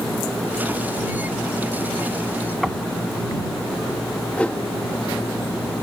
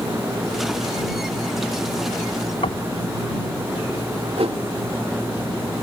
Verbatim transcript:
(no speech)